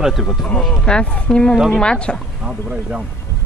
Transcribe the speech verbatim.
Вътре, може? Аз снимам матча. А, добре, идеално.